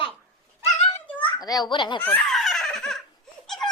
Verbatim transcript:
અરે ઉભો રહે ફોન